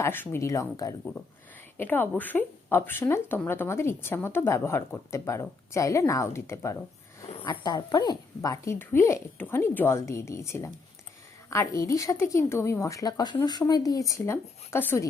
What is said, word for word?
কাশ্মীরি লঙ্কার গুঁড়ো। এটা অবশ্যই অপশনাল, তোমরা তোমাদের ইচ্ছা মতো ব্যবহার করতে পারো, চাইলে নাও দিতে পারো। আর তারপরে বাটি ধুয়ে একটুখানি জল দিয়ে দিয়েছিলাম। আর এরই সাথে কিন্তু আমি মশলা কষানোর সময় দিয়েছিলাম কাসুরি